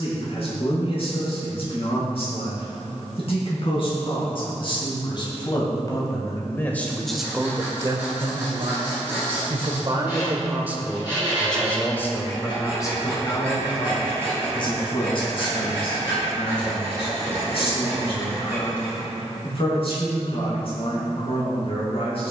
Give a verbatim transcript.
Sleep has gloomy associates beyond this life. The decomposed thoughts of the sleepers float above them in a mist which is both of death and life, and profoundly impossible, which has also, perhaps, a profound calm, as he floats in space, random, sleeping over eternity. And from its human bodies, lying prone, there arises